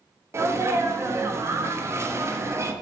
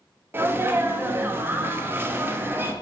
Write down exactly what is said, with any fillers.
(no speech)